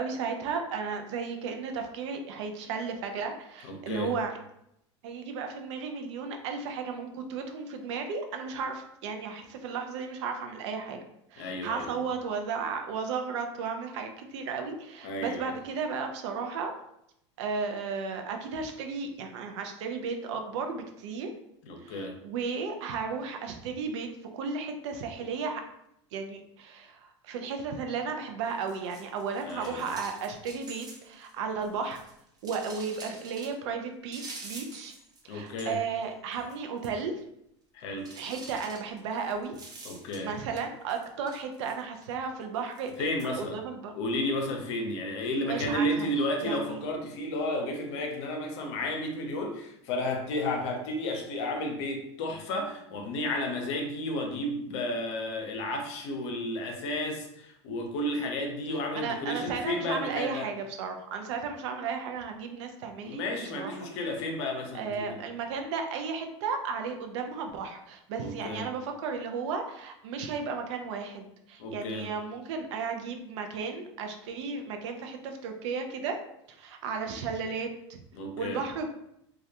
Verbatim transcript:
أوي ساعتها، أنا زي كأن تفكيري هيتشل فجأة. اللي اوكي. هو هيجي بقى في دماغي مليون ألف حاجة من كترتهم في دماغي، أنا مش هعرف يعني أحس في اللحظة دي، مش هعرف أعمل أي حاجة. ايوه ايوه. هصوت وأزعق وأزغرط وأعمل حاجات كتير قوي. بس ايوه بعد كده بقى بصراحة آه، أكيد هشتري، يعني هشتري بيت أكبر بكتير، اوكي. وهروح أشتري بيت في كل حتة ساحلية، يعني في الحتت اللي انا بحبها قوي. يعني اولا هروح ايوه أ- اشتري بيت على البحر، و- ويبقى ليا برايفت بيتش بيتش اوكي. أه هبني اوتيل حلو. في حته انا بحبها قوي. اوكي. مثلا اكتر حته انا حاساها في البحر، فين مثلا؟ قدام البحر. قولي لي مثلا فين، يعني ايه مش المكان اللي انت عارفه دلوقتي لو يعني. فكرت فيه، اللي هو لو جه في دماغك ان انا مثلا معايا مية مليون، فانا هبت- هبتدي أشت... اعمل بيت تحفه وابنيه على مزاجي، واجيب آه، العفش والاساس وكل الحاجات دي، واعمل انا انا الديكوريشن. ساعتها فين مش بقى هعمل المكان اي ده؟ حاجه بصراحه، انا ساعتها مش هعمل اي حاجه، انا هجيب ناس تعمل لي ماشي، ما عنديش بصراحه. مشكله. فين بقى مثلا آه، تقولي؟ المكان ده اي حتة عليه قدامها بحر، بس يعني انا اوكي. بفكر اللي هو مش هيبقى مكان واحد. اوكي. يعني ممكن اجيب مكان، اشتري مكان في حتة في تركيا كده على الشلالات اوكي. والبحر